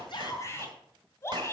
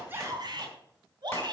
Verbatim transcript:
(no speech)